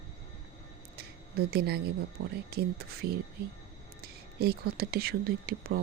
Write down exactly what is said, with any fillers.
দুদিন আগে বা পরে, কিন্তু ফিরবেই। এই কথাটি শুধু একটি